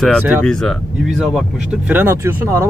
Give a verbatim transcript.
Seyahat, Ibiza. Ibiza bakmıştık. Fren atıyorsun, araba